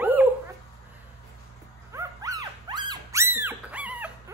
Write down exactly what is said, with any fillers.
Ooh.